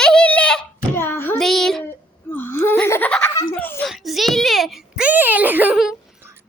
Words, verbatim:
Zehirli. Ya, değil. Zehirli. Değil.